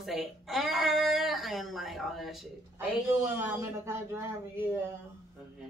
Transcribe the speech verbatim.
say, ah, and like all that shit. I do when I'm in the car driving, yeah. Okay.